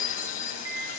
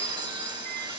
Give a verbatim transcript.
(no speech)